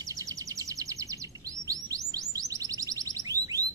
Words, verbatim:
(no speech)